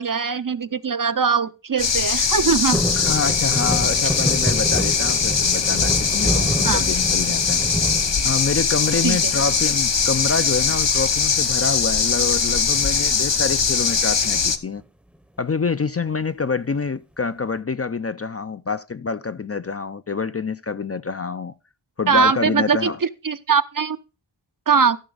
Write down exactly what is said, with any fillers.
क्या है, विकेट लगा दो, आओ खेलते हैं। हाँ अच्छा, हाँ अच्छा, पहले मैं बता देता हूँ फिर बताना कि तुम्हें कौन सा हाँ। गेम खेलने आता है। हाँ, मेरे कमरे में ठीक है। ट्रॉफी, कमरा जो है ना वो ट्रॉफियों से भरा हुआ है। लग- लगभग मैंने ढेर सारे खेलों में ट्रॉफियां जीती हैं। अभी भी रिसेंट मैंने कबड्डी में क- कबड्डी का विनर रहा हूँ, बास्केटबॉल का विनर रहा हूँ, टेबल टेनिस का विनर रहा हूँ, फुटबॉल कहाँ का पे, विनर मतलब कि रहा हूँ। किस चीज में आपने, कहाँ